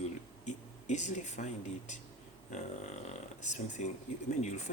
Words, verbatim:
you'll e- easily find it uh, something, I mean, you'll find